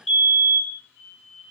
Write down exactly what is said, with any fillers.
(no speech)